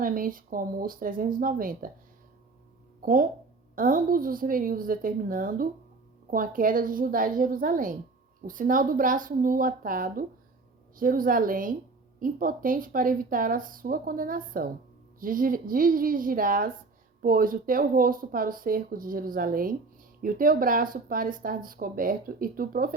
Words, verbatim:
elementos como os trezentos e noventa, com ambos os períodos determinando com a queda de Judá e Jerusalém. O sinal do braço nu atado, Jerusalém, impotente para evitar a sua condenação. Dirigirás, pois, o teu rosto para o cerco de Jerusalém, e o teu braço para estar descoberto, e tu profetizarás